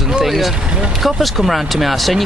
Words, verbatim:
and things. Oh, yeah. Coppers come round to my house saying you